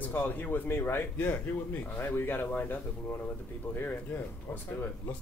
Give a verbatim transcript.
It's called Here With Me, right? Yeah, Here With Me. All right, we got it lined up if we want to let the people hear it. Yeah, let's okay. do it. Let's